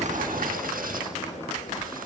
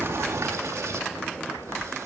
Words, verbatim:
(no speech)